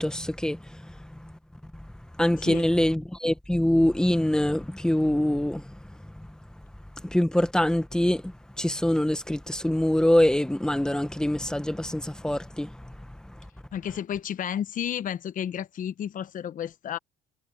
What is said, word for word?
piuttosto che anche Sì. nelle vie più in, più, più importanti ci sono le scritte sul muro e mandano anche dei messaggi abbastanza forti. Anche se poi ci pensi, penso che i graffiti fossero questa